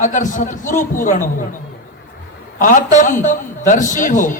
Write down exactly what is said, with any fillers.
अगर सतगुरु पूर्ण हो, आत्म दर्शी हो,